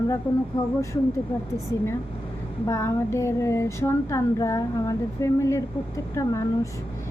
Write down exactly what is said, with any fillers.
আমরা কোনো খবর শুনতে পারতেছি না, বা আমাদের সন্তানরা, আমাদের ফ্যামিলির প্রত্যেকটা মানুষ